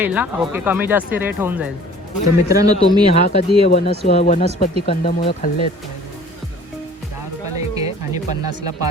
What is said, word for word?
येईल ना? ओके, कमी जास्ती रेट होऊन जाईल. तर मित्रांनो, तुम्ही हा कधी वनस वनस्पती कंदमुळं खाल्लेत? दहा रुपयाला एक आहे आणि पन्नासला पाच